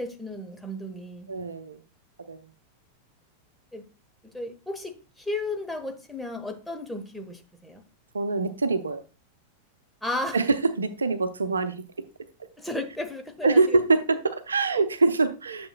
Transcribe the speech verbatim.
주는 감동이. 네. 맞아요. 네. 저희 혹시 키운다고 치면 어떤 종 키우고 싶으세요? 저는 리트리버요. 아. 리트리버 두 마리. 절대 불가능하시겠다. 그래서